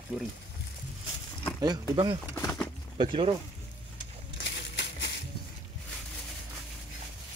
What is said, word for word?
Duri. Ayo, Ibang, bagi loro.